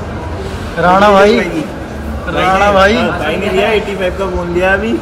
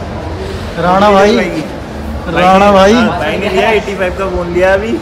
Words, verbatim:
राणा भाई, राणा भाई भाई ने लिया पचासी का फोन लिया अभी।